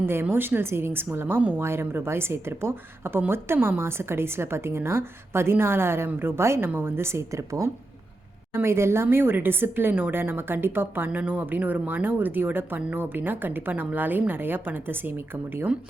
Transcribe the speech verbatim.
இந்த emotional savings மூலமாக மூவாயிரம் ரூபாய் சேர்த்துருப்போம். அப்போ மொத்தமாக மாத கடைசியில் பார்த்திங்கன்னா பதினாலாயிரம் ரூபாய் நம்ம வந்து சேர்த்துருப்போம். நம்ம இது எல்லாமே ஒரு டிசிப்ளினோட நம்ம கண்டிப்பாக பண்ணணும் அப்படின்னு ஒரு மன உறுதியோடு பண்ணோம் அப்படின்னா கண்டிப்பாக நம்மளாலேயும் நிறையா பணத்தை சேமிக்க முடியும்.